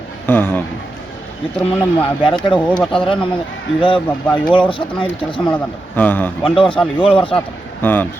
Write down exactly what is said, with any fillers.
ಹಾಂ ಹಾಂ ಇದ್ರ ಮುನ್ನ ಬೇರೆ ಕಡೆ ಹೋಗ್ಬೇಕಾದ್ರೆ ನಮಗೆ ಈಗ ಏಳು ವರ್ಷ ಆತನ ಇಲ್ಲಿ ಕೆಲಸ ಮಾಡೋದನ್ರಿ. ಹಾಂ ಹಾಂ ಒಂದೇ ವರ್ಷ ಅಲ್ಲ ಏಳು ವರ್ಷ ಆತ. ಹಾಂ